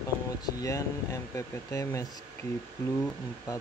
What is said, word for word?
Pengujian M P P T Meskiplu empat